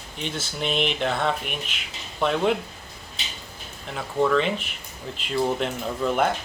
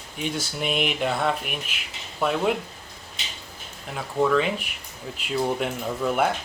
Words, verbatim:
you just need a half inch plywood and a quarter inch, which you will then overlap.